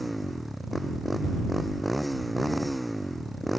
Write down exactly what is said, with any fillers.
(no speech)